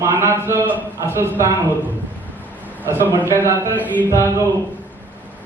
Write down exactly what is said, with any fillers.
मानाचं असं स्थान होतं. असं म्हटलं जातं की इथं जो